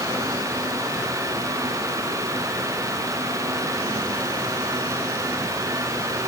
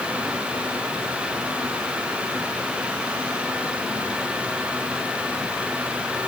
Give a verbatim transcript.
(no speech)